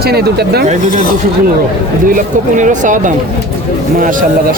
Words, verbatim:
দুটার দাম দুই লক্ষ পনেরো চাওয়া দাম। মাশাআল্লাহ